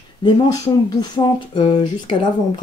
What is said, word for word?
Les manches sont bouffantes euh, jusqu'à l'avant-bras.